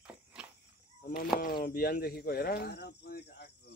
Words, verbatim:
आमामा बिहान देखिको हेर